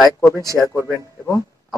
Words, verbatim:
like করবেন, share করবেন এবং